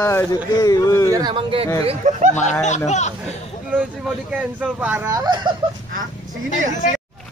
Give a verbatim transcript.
Aduh, biar emang gege. Main. Lu sih mau di cancel parah. Ah, sini ya.